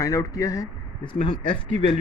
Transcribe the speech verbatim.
find out किया है, इसमें हम f की वैल्यू